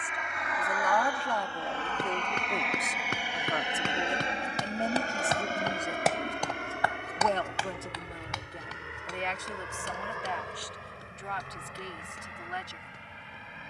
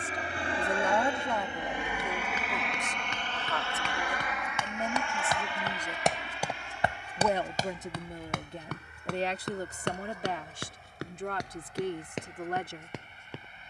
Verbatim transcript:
There's a large library filled with books, a harpsichord, and many pieces of music. Well, grunted the miller again, but he actually looked somewhat abashed and dropped his gaze to the ledger.